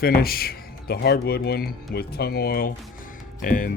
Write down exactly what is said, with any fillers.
finish the hardwood one with tung oil, and